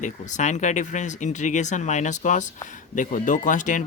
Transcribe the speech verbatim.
देखो साइन का difference integration minus cos, देखो दो कांस्टेंट